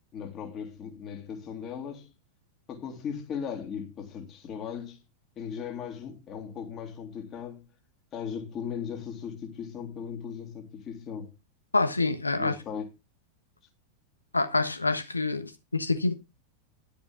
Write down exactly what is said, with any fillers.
na própria na educação delas, para conseguir se calhar ir para certos trabalhos em que já é, mais, é um pouco mais complicado que haja pelo menos essa substituição pela inteligência artificial. Ah, sim, Mas, acho, acho, acho que isso aqui